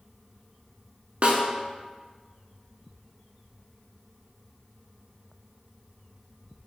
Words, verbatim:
(no speech)